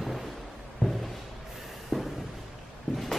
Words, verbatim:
(no speech)